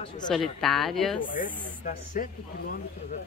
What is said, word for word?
solitárias.